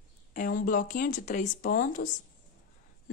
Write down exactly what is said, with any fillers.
é um bloquinho de três pontos.